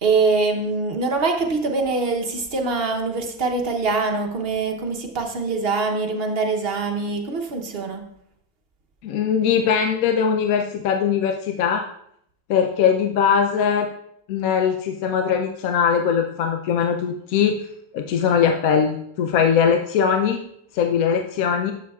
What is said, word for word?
E, non ho mai capito bene il sistema universitario italiano, come, come si passano gli esami, rimandare esami, come funziona? Mm, Dipende da università ad università, perché di base nel sistema tradizionale, quello che fanno più o meno tutti, eh, ci sono gli appelli. Tu fai le lezioni, segui le lezioni